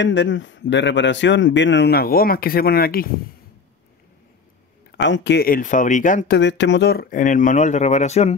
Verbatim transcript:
Venden de reparación, vienen unas gomas que se ponen aquí. Aunque el fabricante de este motor en el manual de reparación